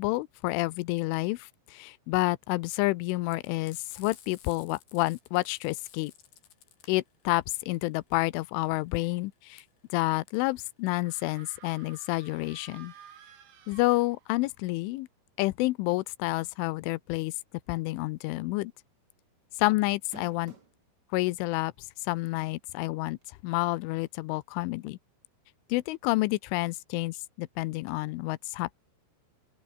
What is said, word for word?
relatable for everyday life, but absurd humor is what people wa- want watch to escape. It taps into the part of our brain that loves nonsense and exaggeration. Though honestly, I think both styles have their place depending on the mood. Some nights I want crazy laughs, some nights I want mild, relatable comedy. Do you think comedy trends change depending on what's happening?